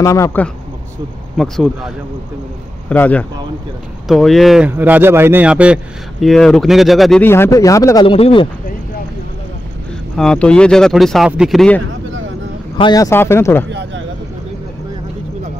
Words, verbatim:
क्या नाम है आपका? मकसूद। मकसूद राजा बोलते मेरे। राजा बावन के राजा। तो ये राजा भाई ने यहाँ पे ये रुकने की जगह दे दी। यहाँ पे यहाँ पे लगा लूँगा, ठीक है भैया? हाँ, तो ये जगह थोड़ी साफ़ दिख रही है। हाँ, यहाँ साफ़ है ना थोड़ा।